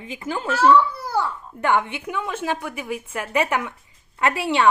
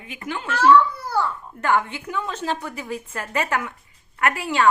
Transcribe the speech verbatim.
В вікно можна, да, в вікно можна подивитися, де там, а де нява?